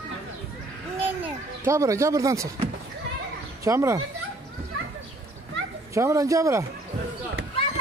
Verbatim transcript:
Kamran, gel buradan çık. Kamran. Kamran gel buraya.